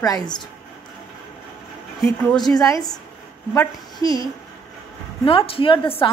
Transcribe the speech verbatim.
prized. He closed his eyes, but he not hear the sound